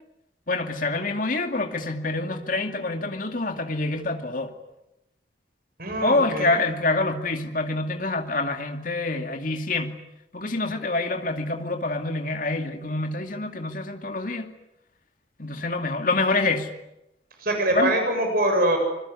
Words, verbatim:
Bueno, que se haga el mismo día, pero que se espere unos treinta, cuarenta minutos hasta que llegue el tatuador. Mm, O el ok. que, ha- el que haga los piercing, para que no tengas a, a la gente allí siempre. Porque si no se te va a ir la platica puro pagándole en- a ellos. Y como me estás diciendo que no se hacen todos los días, entonces lo mejor, lo mejor es eso. O sea, que le Bueno, pague como por,